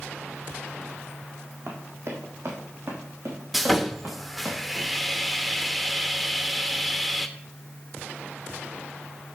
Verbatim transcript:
(no speech)